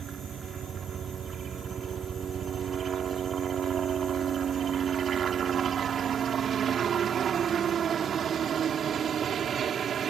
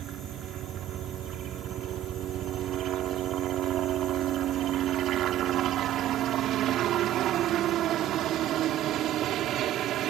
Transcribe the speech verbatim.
(no speech)